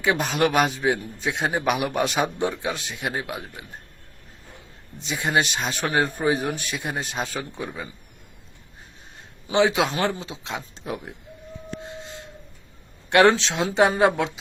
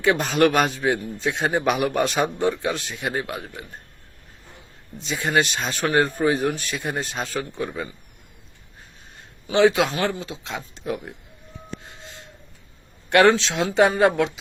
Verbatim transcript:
কে ভালোবাসবেন, যেখানে ভালোবাসার দরকার সেখানে বাসবেন, যেখানে শাসনের প্রয়োজন সেখানে শাসন করবেন, নয়তো আমার মতো কাঁদতে হবে। কারণ সন্তানরা বর্তমানে